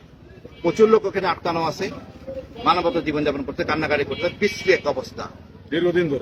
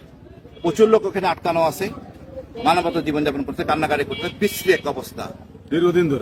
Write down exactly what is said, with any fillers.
প্রচুর লোক ওখানে আটকানো আছে, মানবতা জীবনযাপন করতে, কান্নাকাটি করতে, বিশ্রী এক অবস্থা দীর্ঘদিন ধরে।